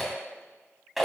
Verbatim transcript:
(no speech)